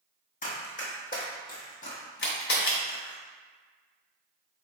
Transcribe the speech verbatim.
(no speech)